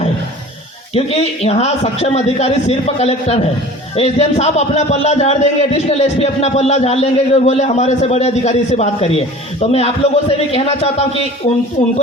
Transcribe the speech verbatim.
है, क्योंकि यहाँ सक्षम अधिकारी सिर्फ कलेक्टर है। एसडीएम साहब अपना पल्ला झाड़ देंगे, एडिशनल एसपी अपना पल्ला झाड़ लेंगे, बोले हमारे से बड़े अधिकारी से बात करिए। तो मैं आप लोगों से भी कहना चाहता हूँ कि उन उनको